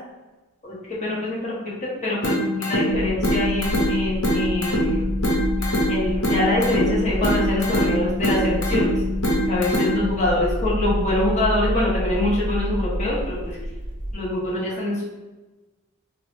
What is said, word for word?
¿Qué me lo puedes interrumpirte? Pero pues la diferencia ahí en, en, en, en ya la diferencia se ve cuando hacen los torneos de las selecciones. A veces los jugadores, con los buenos jugadores, bueno, también hay muchos buenos europeos, pero pues los muy buenos ya están en su